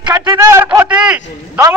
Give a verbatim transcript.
Katinir poti.